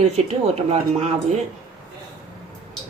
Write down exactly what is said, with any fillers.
வச்சுட்டு ஒரு டம்ளர் மாவு,